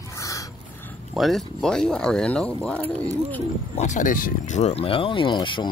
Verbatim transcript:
Boy, this, boy, you already know, boy. You too. Watch how this shit drip, man. I don't even want to show my